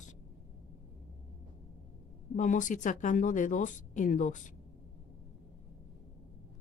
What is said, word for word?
Vamos a ir sacando de dos en dos.